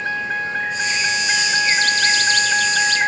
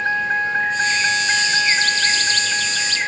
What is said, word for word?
(no speech)